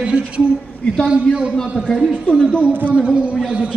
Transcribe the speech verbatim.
І там є одна така річ, то недовго, пане голово, я зачитаю.